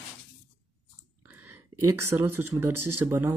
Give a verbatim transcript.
एक सरल सूक्ष्मदर्शी से बना